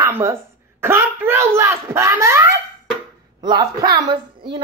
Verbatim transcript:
Palmas. Come through, Las Palmas. Las Palmas, you know.